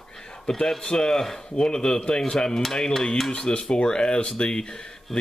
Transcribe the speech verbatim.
But that's uh, one of the things I mainly use this for, as the